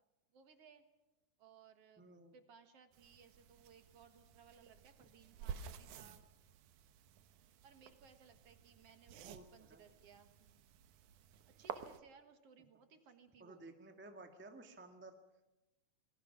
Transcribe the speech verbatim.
वो भी थे। और हम्म। बिपाशा थी ऐसे, तो वो एक और दूसरा वाला लड़का है फरदीन खान, वो भी था। पर मेरे को ऐसा लगता है कि मैंने उसको कंसिडर किया। हम्म, अच्छी थी वैसे यार वो स्टोरी, बहुत ही फनी थी वो तो वो। देखने पे है बाकी यार वो शानदार।